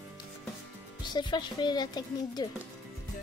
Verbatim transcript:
Cette fois, je fais la technique deux.